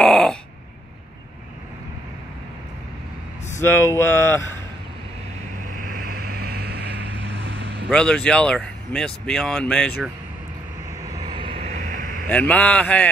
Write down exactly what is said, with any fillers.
Oh. So, uh, brothers, y'all are missed beyond measure. And my hat.